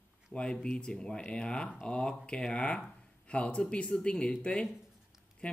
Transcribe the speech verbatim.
，y b 减 y a 啊 ，OK 啊，好，这毕氏定理对。